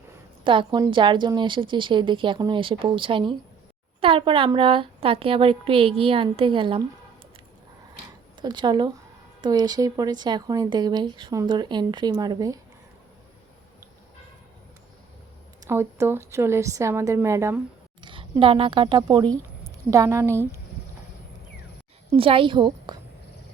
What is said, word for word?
তো এখন যার জন্য এসেছি সে দেখি এখনও এসে পৌঁছায়নি। তারপর আমরা তাকে আবার একটু এগিয়ে আনতে গেলাম। তো চলো, তো এসেই পড়েছে, এখনই দেখবে সুন্দর এন্ট্রি মারবে। ওই তো চলে এসছে আমাদের ম্যাডাম। ডানা কাটা পড়ি, ডানা নেই। যাই হোক,